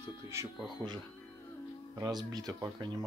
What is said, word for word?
Что-то еще похоже разбито, пока не могу.